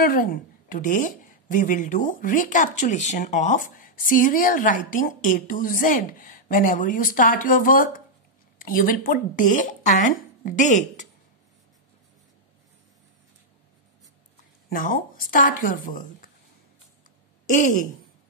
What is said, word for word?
Children, today we will do recapitulation of serial writing A to Z. Whenever you start your work, you will put day and date. Now start your work. A.